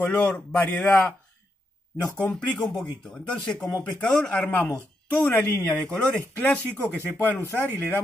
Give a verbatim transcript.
color, variedad, nos complica un poquito. Entonces, como pescador, armamos toda una línea de colores clásicos que se puedan usar y le damos